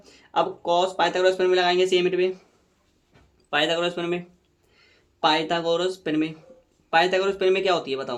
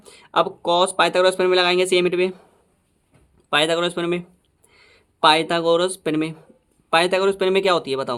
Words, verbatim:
अब cos Pythagoras प्रमेय लगाएंगे सी एम ई टी पे, पाइथागोरस प्रमेय, पाइथागोरस प्रमेय, पाइथागोरस प्रमेय क्या होती है बताओ।